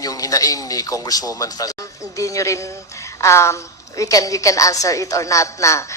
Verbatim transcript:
yung hinaing ni Congresswoman Francis. Hindi nyo rin, um, we can, we can answer it or not na